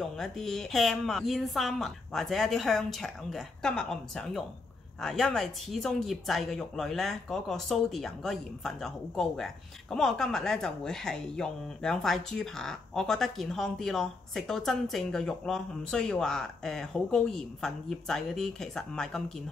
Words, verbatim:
用一啲 ham 啊、煙三文或者一啲香腸嘅。今日我唔想用啊，因為始終醃製嘅肉類呢，嗰、嗰個 sodium 嗰個鹽分就好高嘅。咁我今日呢，就會係用兩塊豬扒，我覺得健康啲咯，食到真正嘅肉咯，唔需要話誒好高鹽分醃製嗰啲，其實唔係咁健康。